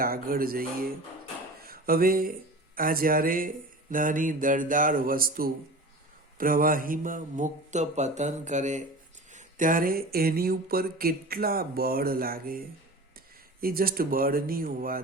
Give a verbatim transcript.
આગળ જઈએ. હવે આ જ્યારે નાની દળદાર વસ્તુ પ્રવાહીમાં મુક્ત પતન કરે ત્યારે એની ઉપર કેટલા બળ લાગે. એ જસ્ટ બળની વાત